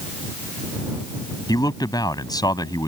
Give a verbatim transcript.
He looked about and saw that he was